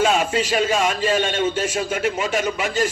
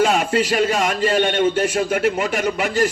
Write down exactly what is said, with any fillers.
official గా on చేయాలనే ఉద్దేశంతో మోటార్లు బంద్ చేసి